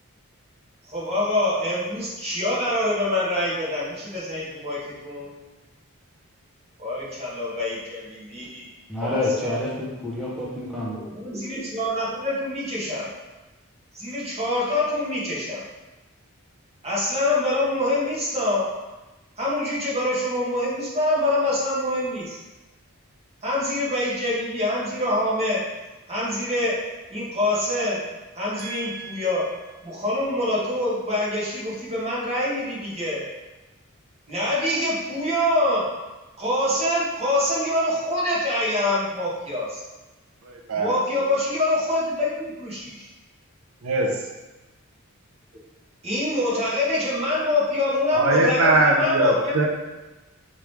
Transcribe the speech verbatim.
خب آقا امروز کیا قراره به من رأی بدن؟ میشه بزنید رو مایکتون؟ باریکلا وحید جلیلی. آره چهره پوریا خود میکنم. زیر چهار نفرتون میکشم. زیر چهارتاتون میکشم. اصلا هم برام مهم نیست ها. همونجور که برای شما مهم نیست برام برام اصلا مهم نیست. هم زیر وحید جلیلی، هم زیر حامد، هم زیر این قاسم، هم زیر این پویا. خانم مولاتو برگشتی گفتی به من رأی میدی دیگه. نه دیگه پویا. قاسم قاسم یار خودت اگرم مافیاست. مافیا باشی یار خودت داری میکشی. yes. این معتقده که من مافیا مونم. آیه من